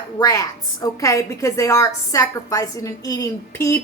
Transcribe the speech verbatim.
rats, okay, because they are sacrificing and eating people.